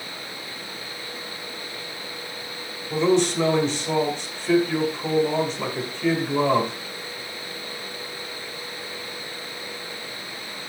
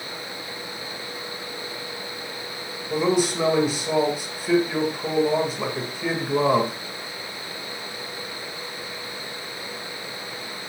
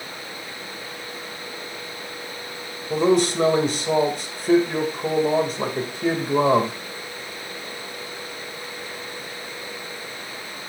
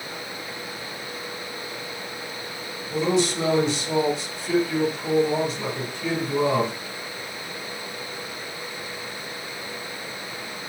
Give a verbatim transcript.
The little smelling salts fit your prologues like a kid glove.